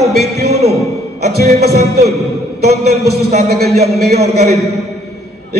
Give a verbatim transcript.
twenty-one at si Mas Anton, total bustos tatagal yung mayor ka rin.